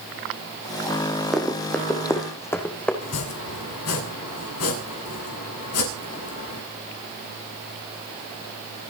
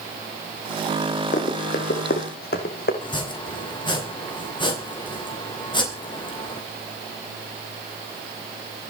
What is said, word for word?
(no speech)